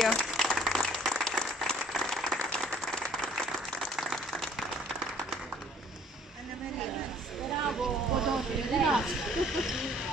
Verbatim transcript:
Ja. Bravo!